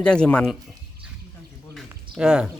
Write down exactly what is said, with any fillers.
จังสิมันเออ